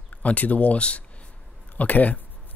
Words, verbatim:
onto the walls. Okay.